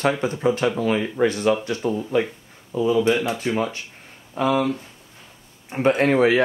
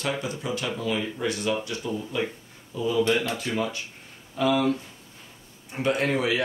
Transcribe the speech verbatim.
tight, but the prototype only raises up just a, like a little bit, not too much. Um, but anyway, yeah.